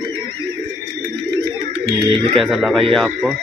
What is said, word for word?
ये कैसा लगा ये आपको?